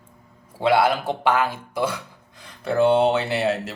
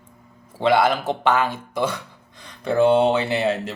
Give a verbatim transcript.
Wala, alam ko pangit 'to, pero okey na 'yan, 'di